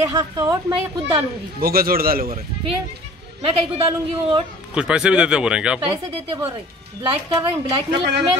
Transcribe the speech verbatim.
हक का वोट मैं खुद डालूंगी। बोगस वोट डालो फिर मैं कहीं को डालूंगी वो वोट। कुछ पैसे भी देते बोल रहे हैं क्या आपको? पैसे देते बोल रहे, ब्लैक कर रहे हैं, ब्लैक में